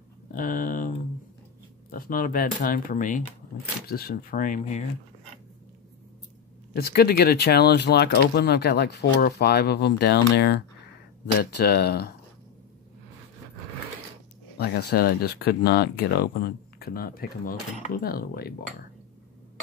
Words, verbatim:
Um, that's not a bad time for me. I'll keep this in frame here. It's good to get a challenge lock open. I've got like four or five of them down there that, uh, like I said, I just could not get open. I could not pick them open. Move out of the way, bar.